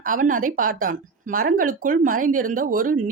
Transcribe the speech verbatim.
அவன் அதை பார்த்தான். மரங்களுக்குள் மறைந்திருந்த ஒரு